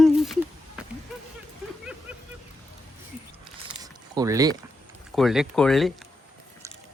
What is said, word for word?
ಕೊಳ್ಳಿ ಕೊಳ್ಳಿ ಕೊಳ್ಳಿ